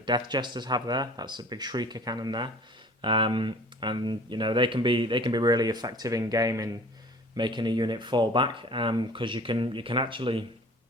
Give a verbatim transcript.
Death Jesters have there. That's a big Shrieker cannon there, um, and you know they can be they can be really effective in game in making a unit fall back, because um, you can you can actually